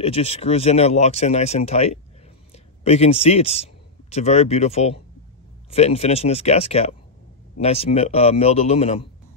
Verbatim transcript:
It just screws in there, locks in nice and tight. But you can see it's it's a very beautiful fit and finish in this gas cap. Nice uh, milled aluminum.